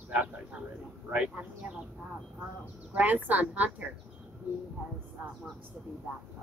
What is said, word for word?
baptized already, right? And we have a uh, uh, grandson, Hunter. He has uh, wants to be baptized.